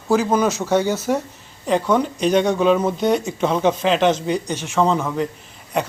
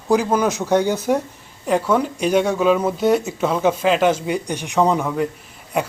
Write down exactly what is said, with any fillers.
পরিপূর্ণ শুকায় গেছে। এখন এই জায়গাগুলোর মধ্যে একটু হালকা ফ্যাট আসবে, এসে সমান হবে।